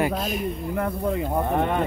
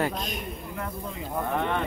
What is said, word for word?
Nimaga bo'lgan?